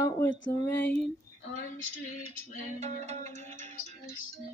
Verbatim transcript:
Out with the rain on the streets where no one is listening.